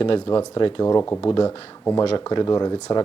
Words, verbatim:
кінець двадцять третього року буде у межах коридору від сорока